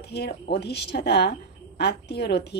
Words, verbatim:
রথের অধিষ্ঠাতা আত্মীয় রথী